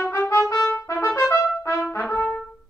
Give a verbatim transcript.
(no speech)